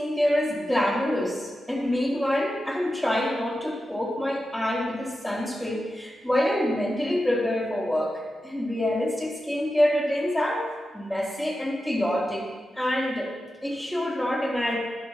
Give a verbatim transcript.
there as glamorous, and meanwhile, I'm trying not to poke my eye with the sunscreen while I mentally prepare for work. And realistic skincare routines are messy and chaotic, and it should not imagine